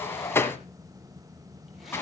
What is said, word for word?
(no speech)